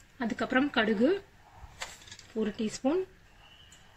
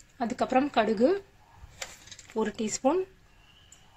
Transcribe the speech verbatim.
அதுக்கப்புறம் கடுகு ஒரு டீஸ்பூன்,